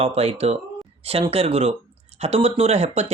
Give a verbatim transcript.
Top ಆಯಿತು. ಶಂಕರ್ ಗುರು ಹತ್ತೊಂಬತ್ತು ನೂರ ಎಪ್ಪತ್ತ